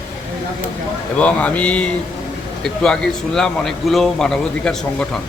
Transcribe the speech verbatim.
এবং আমি একটু আগে শুনলাম অনেকগুলো মানবাধিকার সংগঠন